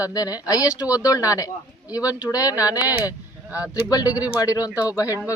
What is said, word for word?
ತಂದೆನೆ. Highest ಓದೋಳು ನಾನೇ. Even today ನಾನೇ triple degree ಮಾಡಿರುವಂತ ಒಬ್ಬ ಹೆಣ್ಮಗಳು